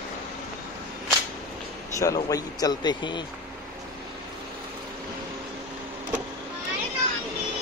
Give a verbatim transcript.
चलो भाई चलते हैं।